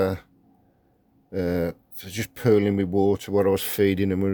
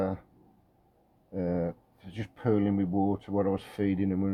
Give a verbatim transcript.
uh, just pooling me water, what I was feeding them.